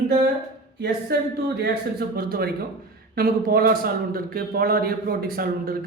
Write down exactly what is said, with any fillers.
இந்த S N two ரியாக்ஷன்ஸை பொறுத்த வரைக்கும் நமக்கு போலார் சால்வெண்ட் இருக்குது, போலார் ஏப்ரோட்டிக் சால்வெண்ட் இருக்குது.